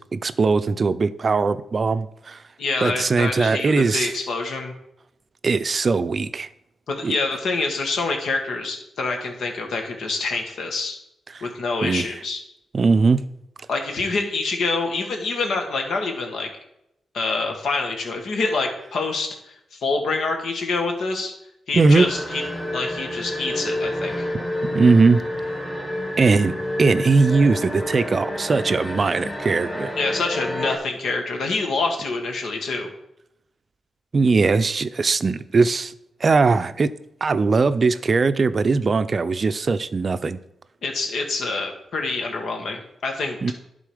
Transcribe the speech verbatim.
explodes into a big power bomb. Yeah, But at the that, same that time, heat it of the big is explosion. it is so weak. But the, yeah, the thing is, there's so many characters that I can think of that could just tank this with no issues. Mm-hmm. Like if you hit Ichigo, even even not like not even like uh final Ichigo. If you hit like post Fullbring arc Ichigo with this, he just he like he just eats it, I think. Mm-hmm. And and he used it to take off such a minor character. Yeah, such a nothing character that he lost to initially too. Yeah, it's just this. Ah, it. I love this character, but his Bankai was just such nothing. It's it's uh pretty underwhelming. I think